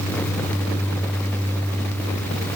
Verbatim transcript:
(no speech)